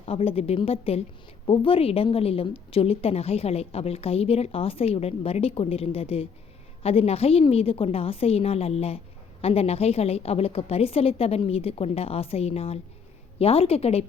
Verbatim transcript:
அவளது பிம்பத்தில் ஒவ்வொரு இடங்களிலும் ஜொலித்த நகைகளை அவள் கைவிரல் ஆசையுடன் வருடி கொண்டிருந்தது. அது நகையின் மீது கொண்ட ஆசையினால் அல்ல, அந்த நகைகளை அவளுக்கு பரிசளித்தவன் மீது கொண்ட ஆசையினால். யாருக்கு கிடை